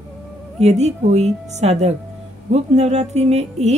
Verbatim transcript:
यदि कोई साधक गुप्त नवरात्रि में एक